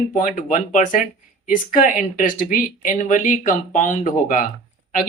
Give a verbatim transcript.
Point one percent इसका interest भी annually compound होगा।